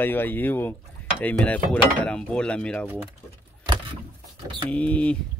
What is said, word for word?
Ayo ayo, eh mira pura carambola, mira vos. Y